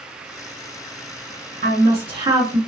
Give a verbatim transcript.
I must have